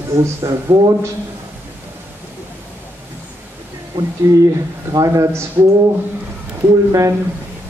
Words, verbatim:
Osterwohnt. Und die dreihundertzwei Pullman